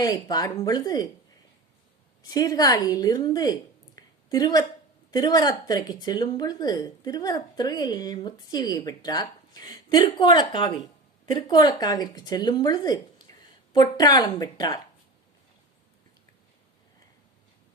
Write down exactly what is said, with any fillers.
பாடும் பொழுது சீர்காழியிலிருந்து திருவ திருவரத்துறைக்கு செல்லும் பொழுது திருவரத்துறையில் முத்துச்சீவியை பெற்றார். திருக்கோலக்காவில் திருக்கோலக்காவிற்கு செல்லும் பொழுது பொற்றாளம் பெற்றார்.